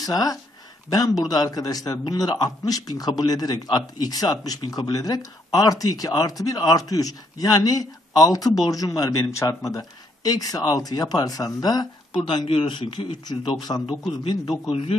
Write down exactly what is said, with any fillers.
ben burada arkadaşlar bunları altmış bin kabul ederek, x'i altmış bin kabul ederek artı iki, artı bir, artı üç. Yani altı borcum var benim çarpmada. Eksi altı yaparsan da buradan görürsün ki üç yüz doksan dokuz bin dokuz yüz